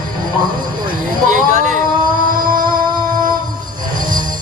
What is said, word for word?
এগিয়ে গেলে